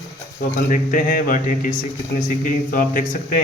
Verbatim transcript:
तो अपन देखते हैं बाटियाँ कैसे कितने सीख गई। तो आप देख सकते हैं